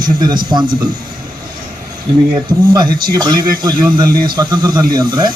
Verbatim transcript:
should be responsible. ನಿಮಗೆ ತುಂಬ ಹೆಚ್ಚಿಗೆ ಬೆಳಿಬೇಕು ಜೀವನದಲ್ಲಿ ಸ್ವಾತಂತ್ರ್ಯದಲ್ಲಿ ಅಂದರೆ